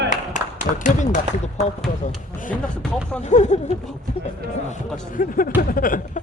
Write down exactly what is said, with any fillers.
야, 케빈 낙스도 파워풀하다. 케빈 낙스 파워풀한 줄 똑같이